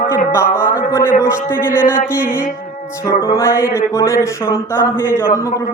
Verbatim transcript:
বাবার কোলে বসতে গেলে নাকি ছোট মায়ের কোলের সন্তান হয়ে জন্মগ্রহণ